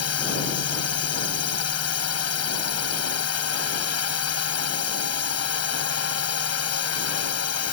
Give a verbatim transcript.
(no speech)